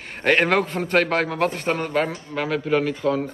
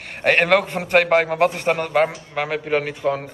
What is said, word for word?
Hey, en welke van de twee bike, maar wat is dan, waar, waarom heb je dan niet gewoon